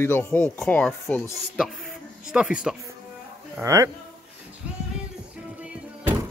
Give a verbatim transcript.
The whole car full of stuff. Stuffy stuff. Alright.